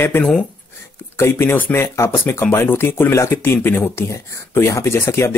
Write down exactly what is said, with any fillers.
छह पिन हो, कई पिनें उसमें आपस में कंबाइंड होती हैं, कुल मिला के तीन पिनें होती हैं। तो यहाँ पे जैसा कि आप